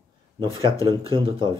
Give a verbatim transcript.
Não ficar trancando a tua